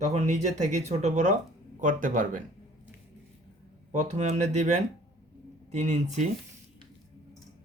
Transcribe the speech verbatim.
তখন নিজে থেকেই ছোট বড় করতে পারবেন। প্রথমে আপনি দিবেন তিন ইঞ্চি,